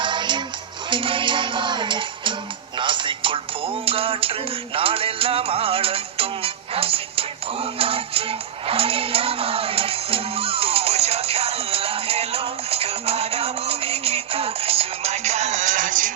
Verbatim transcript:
நாசிக்குள் பூங்காற்று நாளெல்லாம் ஆளட்டும். Hello kepada bumi kita, semai